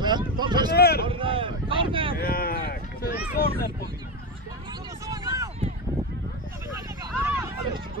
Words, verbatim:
Korner! Korner! Korner powinien.